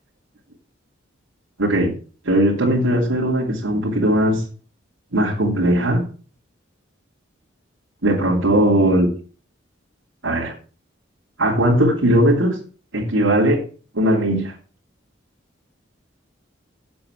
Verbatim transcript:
Ok, yo, yo también te voy a hacer una que sea un poquito más, más compleja. De pronto, a ver, ¿a cuántos kilómetros equivale una milla?